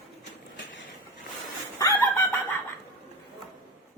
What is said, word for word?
(no speech)